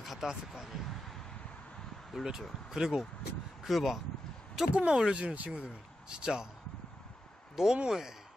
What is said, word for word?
갔다 왔을 거 아니에요. 올려줘요. 그리고 그 막 조금만 올려주는 친구들 진짜 너무해.